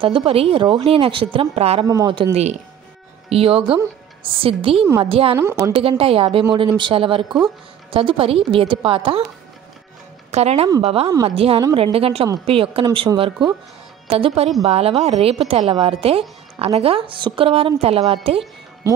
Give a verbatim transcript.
తదుపరి రోహిణి నక్షత్రం ప్రారంభమవుతుంది. యోగం సిద్ధి మధ్యాహ్నం ఒంటి గంట యాభై మూడు నిమిషాల వరకు. తదుపరి వ్యతిపాత. కరణం భవ మధ్యాహ్నం రెండు గంటల ముప్పై ఒక్క నిమిషం వరకు. తదుపరి బాలవ రేపు తెల్లవారితే అనగా శుక్రవారం తెల్లవారితే